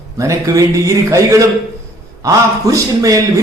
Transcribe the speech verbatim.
നിനക്ക് വേണ്ടി ഇരു കൈകളും ആ കുരിശിന്മേൽ